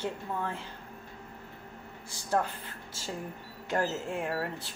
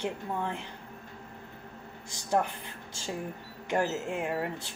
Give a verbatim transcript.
get my stuff to go to air and